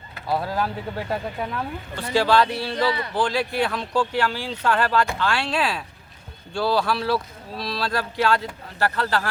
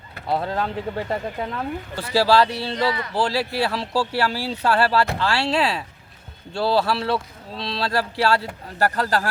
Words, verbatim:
और हरे राम जी के बेटा का क्या नाम है। उसके बाद इन लोग बोले कि हमको कि अमीन साहब आज आएंगे, जो हम लोग मतलब कि आज दखल दहा